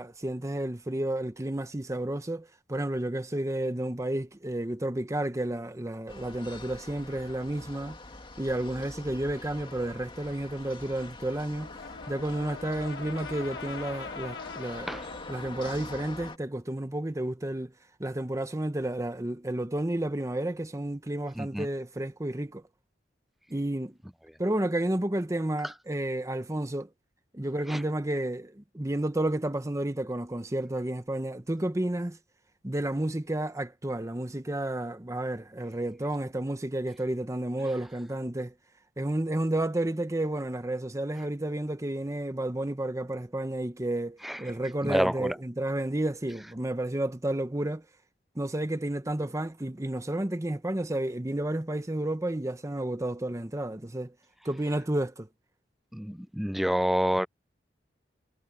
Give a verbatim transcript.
sientes el frío, el clima así sabroso. Por ejemplo, yo que soy de, de un país eh, tropical, que la, la- la temperatura siempre es la misma y algunas veces que llueve cambia, pero el resto es la misma temperatura durante todo el año. Ya cuando uno está en un clima que ya tiene la- la- la- las temporadas diferentes, te acostumbras un poco y te gusta el- las temporadas solamente la- la- el, el otoño y la primavera, que son un clima Ujú. bastante fresco y rico. Y, Muy bien. pero bueno, cayendo un poco el tema, eh, Alfonso, yo creo que es un tema que, viendo todo lo que está pasando ahorita con los conciertos aquí en España, ¿tú qué opinas de la música actual? La música, a ver, el reggaetón, esta música que está ahorita tan de moda, los cantantes. Es un, es un debate ahorita que, bueno, en las redes sociales, ahorita viendo que viene Bad Bunny para acá, para España, y que el récord Vaya de, de locura. entradas vendidas, sí, me pareció una total locura. No sabía que tiene tanto fan y, y no solamente aquí en España, o sea, vi- viene de varios países de Europa y ya se han agotado todas las entradas. Entonces, ¿qué opinas tú de esto? Yo